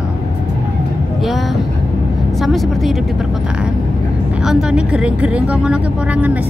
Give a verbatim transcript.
Ya sama seperti hidup di perkotaan. Nek ontone gering-gering kok ngono ki ora ngenes.